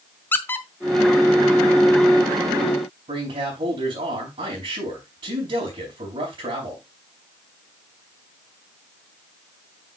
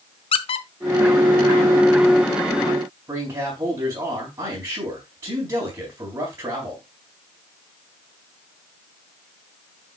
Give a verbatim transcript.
Brain cap holders are, I am sure, too delicate for rough travel.